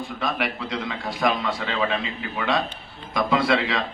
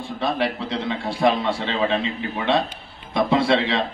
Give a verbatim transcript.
లేకపోతే ఏదైనా కష్టాలు ఉన్నా సరే వాటన్నింటినీ కూడా తప్పనిసరిగా